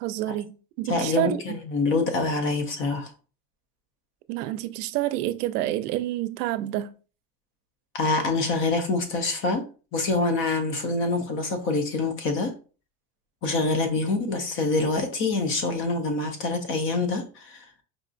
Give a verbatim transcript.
هزاري انتي لا اليوم بتشتغلي؟ كان لود قوي عليا بصراحة. لا انتي بتشتغلي ايه كده؟ ايه ال- إيه التعب ده؟ آه انا شغالة في مستشفى. بصي هو انا المفروض ان انا مخلصة كليتين وكده وشغالة بيهم، بس دلوقتي يعني الشغل اللي انا مجمعاه في ثلاث ايام ده